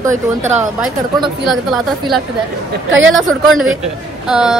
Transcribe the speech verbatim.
ಒಂಥರ ಬಾಯಿ ಕರ್ಕೊಂಡೋಗಿ ಫೀಲ್ ಆಗುತ್ತಲ್ಲ ಆ ಥರ ಫೀಲ್ ಆಗ್ತಿದೆ. ಕೈಯೆಲ್ಲ ಸುಡ್ಕೊಂಡ್ವಿ.